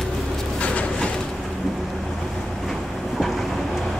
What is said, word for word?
(no speech)